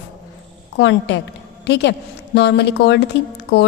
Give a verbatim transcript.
Contact, ठीक है। Normally cord थी, कॉर्ड